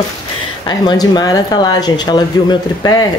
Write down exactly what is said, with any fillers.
A irmã de Mara tá lá, gente. Ela viu meu tripé